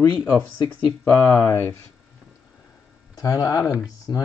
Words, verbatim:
three of sixty-five. Tyler Adams, nice.